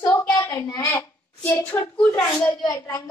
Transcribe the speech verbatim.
सो क्या करना है, ये छोटकू ट्रायंगल जो है ट्रायंगल